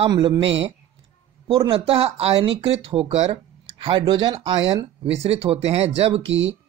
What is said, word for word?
अम्ल में पूर्णतः आयनीकृत होकर हाइड्रोजन आयन विसरित होते हैं, जबकि